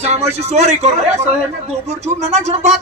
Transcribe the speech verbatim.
Sama si sorry kor. Saya goबर cuma nana cuma